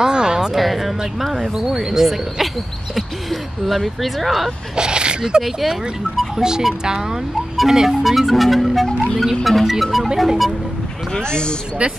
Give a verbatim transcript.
Oh, okay. And I'm like, Mom, I have a warrior. And she's like, okay. Let me freeze her off. You take it, you push it down, and it freezes it. And then you put a cute little band-aid on it. This